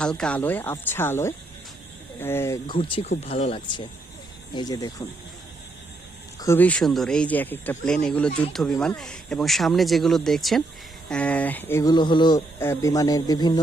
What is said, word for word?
হালকা আলোয়, আবছা আলোয় ঘুরছি, খুব ভালো লাগছে। এই যে দেখুন, খুবই সুন্দর। এই যে এক একটা প্লেন, এগুলো যুদ্ধ বিমান, এবং সামনে যেগুলো দেখছেন এগুলো হলো বিমানের বিভিন্ন